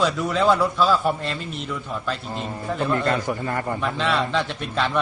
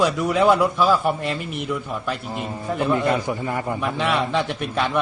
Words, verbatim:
เปิดดูแล้วว่ารถเขาก็คอมแอร์ไม่มีโดนถอดไปจริงๆก็เลยมีการสนทนาก่อนมันน่าน่าจะเป็นการว่า